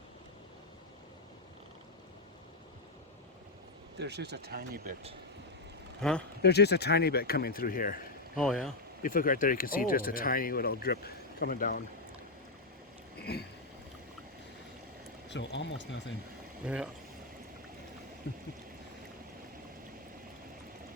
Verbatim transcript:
There's just a tiny bit. Huh? There's just a tiny bit coming through here. Oh yeah? If you look right there, you can see oh, just a yeah. tiny little drip coming down. So almost nothing. Yeah.